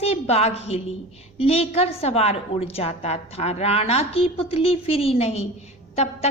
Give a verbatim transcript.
से बाघेली लेकर सवार उड़ जाता था। राणा की पुतली फिरी नहीं, तब तक